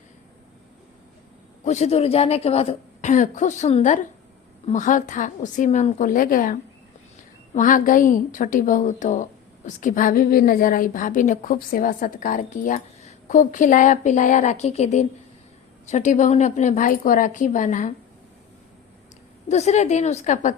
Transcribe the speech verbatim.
कुछ दूर जाने के बाद खूब सुंदर महल था, उसी में उनको ले गया। वहाँ गई छोटी बहू, तो उसकी भाभी भी नजर आई। भाभी ने खूब सेवा सत्कार किया, खूब खिलाया पिलाया। राखी के दिन छोटी बहू ने अपने भाई को राखी बांधा। दूसरे दिन उसका पति